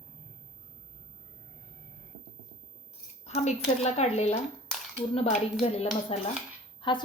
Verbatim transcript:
हा मिक्सरला काढलेला पूर्ण बारीक झालेला मसाला